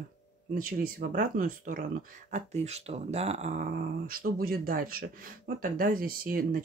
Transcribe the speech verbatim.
начались в обратную сторону, а ты что, да, а что будет дальше? Вот тогда здесь и